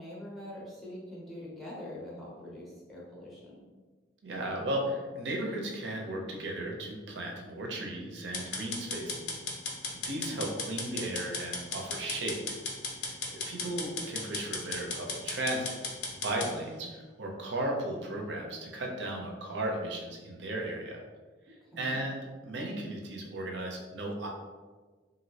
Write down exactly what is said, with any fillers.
neighborhood or city can do together to help reduce air pollution? Yeah, well, neighborhoods can work together to plant more trees and green spaces. These help clean the air and offer shade. People can push for better public transit, bike lanes, or carpool programs to cut down on car emissions in their area. Okay. And many communities organize no